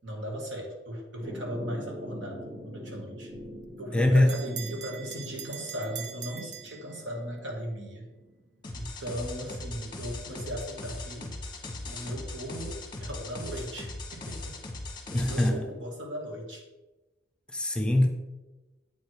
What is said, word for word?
Não dava certo. Eu eu ficava mais acordado durante a noite. Eu É ia pra mesmo? academia pra me sentir cansado, eu não me sentia cansado na academia. Então, assim, eu comecei a aceitar que o meu turno é o da noite. E meu corpo gosta da noite. Sim.